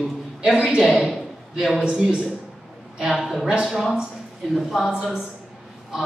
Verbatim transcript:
Every day there was music at the restaurants, in the plazas,